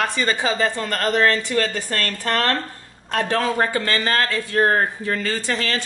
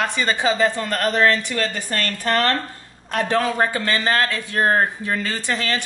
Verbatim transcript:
I see the cup that's on the other end too at the same time. I don't recommend that if you're you're new to hand